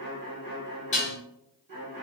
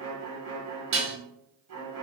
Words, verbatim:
(no speech)